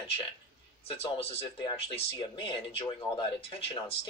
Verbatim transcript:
attention. It's almost as if they actually see a man enjoying all that attention on stage.